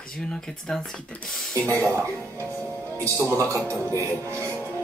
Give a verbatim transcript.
苦渋の決断すぎて夢が一度もなかったので